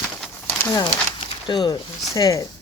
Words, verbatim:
하나, 둘, 셋,